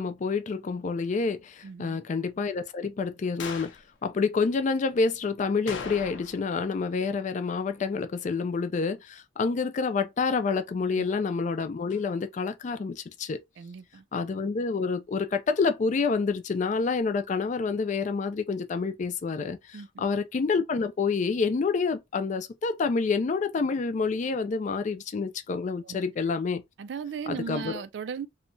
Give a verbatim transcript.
நம்ம போயிட்டுருக்கோம் போலயே! அ ம். கண்டிப்பா இத சரிப்படுத்திறணும்னு. அப்படி கொஞ்சம் நஞ்சம் பேசுற தமிழ் எப்படி ஆயிடுச்சுன்னா, நம்ம வேற வேற மாவட்டங்களுக்கு செல்லும் பொழுது, அங்க இருக்கிற வட்டார வழக்கு மொழியெல்லாம் நம்மளோட மொழியில வந்து கலக்க ஆரம்பிச்சுருச்சு. கண்டிப்பா. அது வந்து ஒரு ஒரு கட்டத்தில புரிய வந்துருச்சு. நான்லாம் என்னோட கணவர் வந்து வேற மாதிரி கொஞ்சம் தமிழ் பேசுவாரு. ம்ஹ்ம். அவர கிண்டல் பண்ண போயி, என்னுடைய அந்த சுத்த தமிழ், என்னோட தமிழ் மொழியே வந்து மாறிடுச்சுன்னு வச்சுக்கோங்களேன், ஓ! உச்சரிப்பு எல்லாமே. அதாவது நம்ம அதுக்கப்புறம் தொடர்ந்து